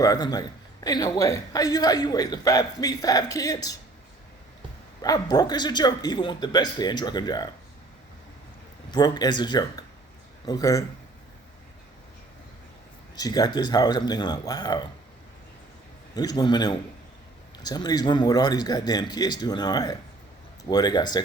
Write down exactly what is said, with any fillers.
I'm like, ain't no way. How you how you raise five me five kids? I'm broke as a joke, even with the best paying trucking job. Broke as a joke. Okay. She got this house. I'm thinking like, wow. These women, and some of these women with all these goddamn kids doing all right. Well, they got sex